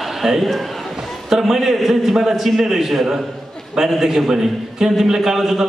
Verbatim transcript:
है तर मैले चाहिँ तिमीलाई चिन्ने रहेछु हेर बाहिर देखे पनि किन तिमीले कालो जुत्ता